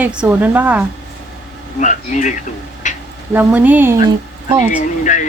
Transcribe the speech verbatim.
เลขศูนย์นั่นป่ะค่ะมีเลขศูนย์แล้วมื้อนี้โค้ง